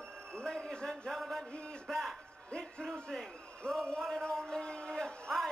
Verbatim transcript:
Ladies and gentlemen, he's back. Introducing the one and only I.